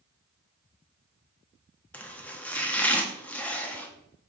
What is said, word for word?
(no speech)